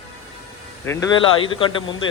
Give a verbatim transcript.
రెండు వేల ఐదు కంటే ముందు